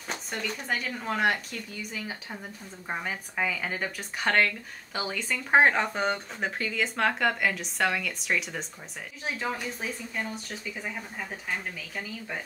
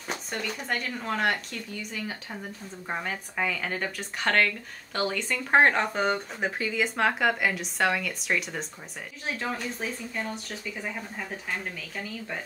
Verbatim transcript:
So because I didn't want to keep using tons and tons of grommets, I ended up just cutting the lacing part off of the previous mock-up and just sewing it straight to this corset. I usually don't use lacing panels just because I haven't had the time to make any, but